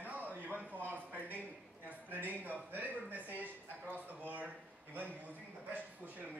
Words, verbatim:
You know, even for spreading, you know, spreading a very good message across the world, even using the best social media.